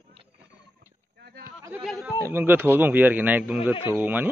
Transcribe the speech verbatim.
एकदम गोथौआव दंफैयो आरोखि ना एकदम गोथौ माने